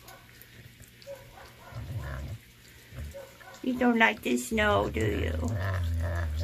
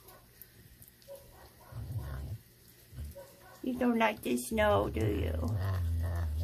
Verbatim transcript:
You don't like the snow, do you?